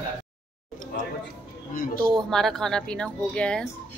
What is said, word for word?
तो हमारा खाना पीना हो गया है